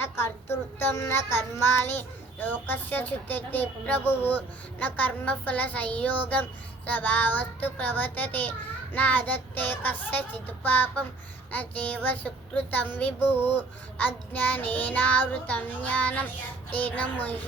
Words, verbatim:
कर्तृत्वं न कर्माणि लोकस्य चित्ते प्रभुः न कर्मफलसंयोगं स्वभावस्तु प्रवर्तते न आदत्ते कस्यचित् पापं न चैव सुकृतं विभुः अज्ञानेनावृतं ज्ञानं तेन मोहि